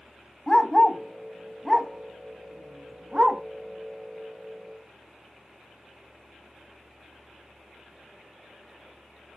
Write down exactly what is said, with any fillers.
(no speech)